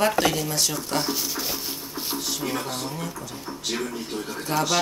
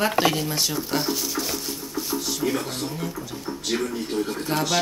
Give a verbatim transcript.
ガバッと入れましょうか。しょうがをね、これ。ガバッ